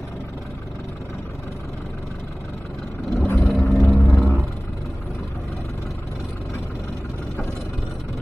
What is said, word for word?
(no speech)